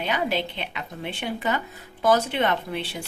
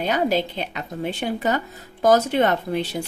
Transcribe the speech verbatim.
या लेके affirmation का positive affirmations